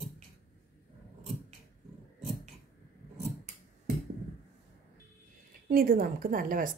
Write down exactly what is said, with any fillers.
ഇനി ഇത് നമുക്ക് നല്ല